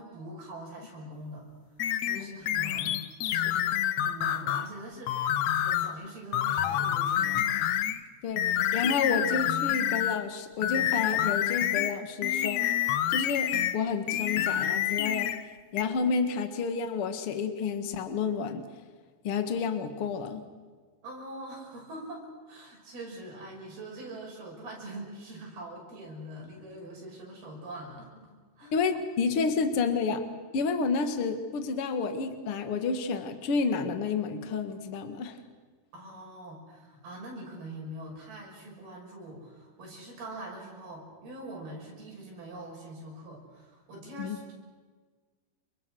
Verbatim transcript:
补考才成功的，真的是很难，很难的，真的是怎么讲，就是一个对，然后我就去跟老师，我就发邮件给老师说，就是我很挣扎啊之类的，然后后面他就让我写一篇小论文，然后就让我过了。哦，确实，哎，你说这个手段真的是好点的，那个留学生手段啊。因为的确是真的呀，因为我那时不知道，我一来我就选了最难的那一门课，你知道吗？哦，啊，那你可能也没有太去关注。我其实刚来的时候，因为我们是第一学期没有选修课，我第二学。嗯